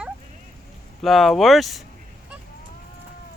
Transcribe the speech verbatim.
Flowers?